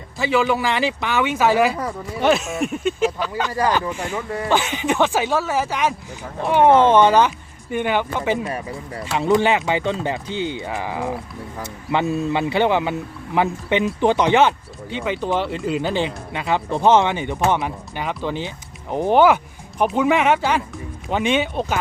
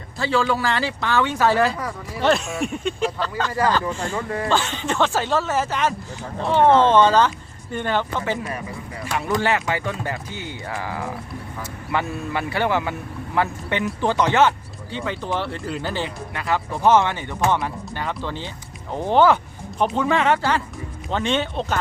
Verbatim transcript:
ถ้าโยนลงนานี่ปลาวิ่งใส่เลยตัวนี้แต่ถังวิ่งไม่ได้โดดใส่รถเลยโดดใส่รถเลยอาจารย์โอ้นะนี่นะครับก็เป็นถังรุ่นแรกใบต้นแบบที่มันมันเขาเรียกว่ามันมันเป็นตัวต่อยอดที่ไปตัวอื่นๆนั่นเองนะครับตัวพ่อมันนี่ตัวพ่อมันนะครับตัวนี้โอ้ขอบคุณมากครับอาจารย์วันนี้โอกาส